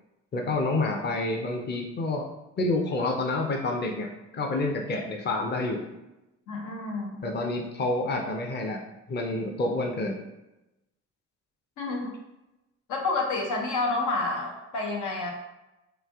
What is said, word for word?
แล้วก็เอาน้องหมาไปบางทีก็ไม่รู้ของเราตอนนั้นเอาไปตอนเด็กเนี่ยก็เอาไปเล่นกับแกะในฟาร์มได้อยู่อ่าอ่าแต่ตอนนี้เขาอาจจะไม่ให้ละมันตัวอ้วนเกินแล้วปกติซันนี่เอาน้องหมาไปยังไงอะ